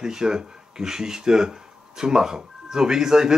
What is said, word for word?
Geschichte zu machen. So, wie gesagt, ich will